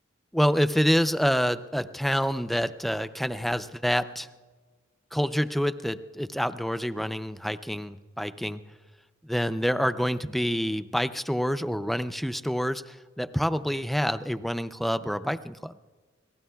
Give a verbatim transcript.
Well, if it is a a town that, uh, kinda has that culture to it, that it's outdoorsy, running, hiking, biking, then there are going to be bike stores or running shoe stores that probably have a running club or a biking club.